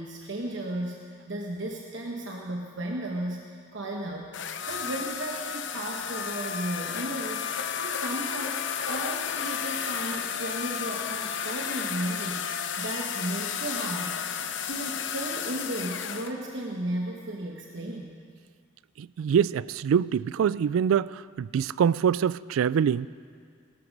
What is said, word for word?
strangers, the distant sound of vendors calling out. It brings us to fast forward near endless, and somehow all creative sounds strangely transform in a movie that makes your heart feel so in ways words can never fully explain. Yes, absolutely. Because even the discomforts of traveling